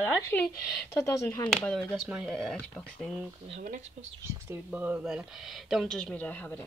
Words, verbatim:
Actually, that doesn't handle, by the way. That's my uh, Xbox thing. I have an Xbox three sixty, but like, don't judge me that I have it.